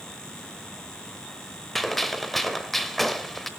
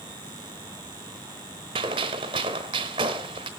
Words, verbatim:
(no speech)